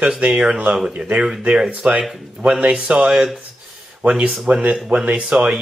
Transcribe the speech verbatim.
because they are in love with you. They, they're. It's like when they saw it, when you, when the, when they saw